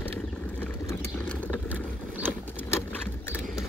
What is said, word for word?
(no speech)